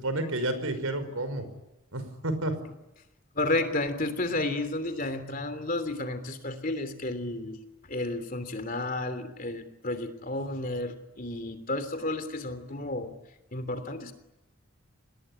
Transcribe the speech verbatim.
Pone que ya te dijeron cómo. Correcto, entonces pues ahí es donde ya entran los diferentes perfiles, que el, el funcional, el project owner y todos estos roles que son como importantes.